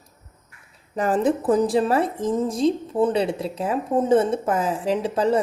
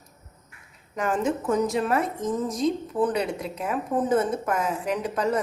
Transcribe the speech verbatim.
நான் வந்து கொஞ்சமாக இஞ்சி பூண்டு எடுத்திருக்கேன். பூண்டு வந்து ப ரெண்டு பல்